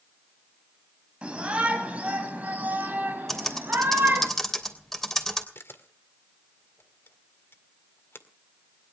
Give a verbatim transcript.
(no speech)